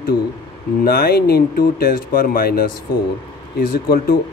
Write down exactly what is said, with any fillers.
to nine into ten to the power minus four is equal to